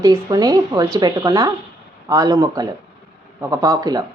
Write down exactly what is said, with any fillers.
తీసుకుని ఒలిచి పెట్టుకున్న ఆలు ముక్కలు ఒక పావు కిలో,